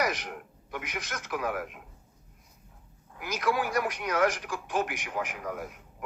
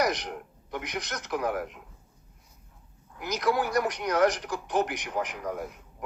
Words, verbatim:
należy. Tobie się wszystko należy. Nikomu innemu się nie należy, tylko tobie się właśnie należy.